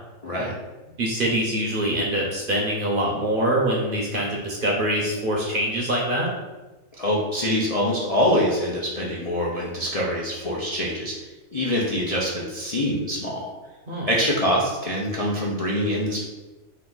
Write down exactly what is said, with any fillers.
Right. Do cities usually end up spending a lot more when these kinds of discoveries force changes like that? Oh, cities almost always end up spending more when discoveries force changes, even if the adjustments seem small. Hmm. Extra costs can come from bringing in this